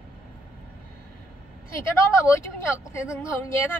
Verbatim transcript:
Thì cái đó là bữa Chủ nhật thì thường thường về thăm